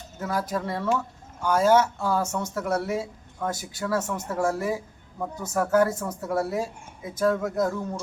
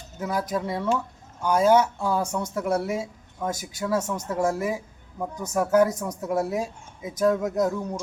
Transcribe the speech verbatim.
ದಿನಾಚರಣೆಯನ್ನು ಆಯಾ ಸಂಸ್ಥೆಗಳಲ್ಲಿ, ಶಿಕ್ಷಣ ಸಂಸ್ಥೆಗಳಲ್ಲಿ ಮತ್ತು ಸಹಕಾರಿ ಸಂಸ್ಥೆಗಳಲ್ಲಿ ಎಚ್ ಐ ವಿ ಬಗ್ಗೆ ಅರಿವು ಮೂಡಿಸುವ